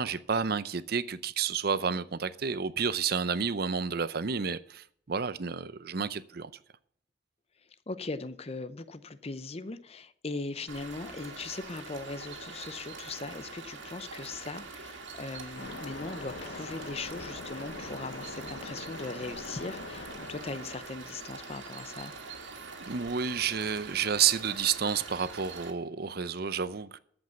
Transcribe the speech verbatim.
J'ai pas à m'inquiéter que qui que ce soit va me contacter. Au pire, si c'est un ami ou un membre de la famille, mais voilà, je ne je m'inquiète plus en tout cas. OK, donc heu, beaucoup plus paisible et finalement et tu sais par rapport aux réseaux so sociaux, tout ça, est-ce que tu penses que ça, hem, maintenant on doit prouver des choses justement pour avoir cette impression de réussir? Ou toi tu as une certaine distance par rapport à ça? Oui, j'ai j'ai assez de distance par rapport aux aux réseaux. J'avoue